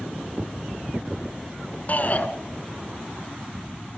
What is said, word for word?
(no speech)